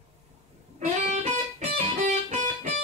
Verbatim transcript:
(no speech)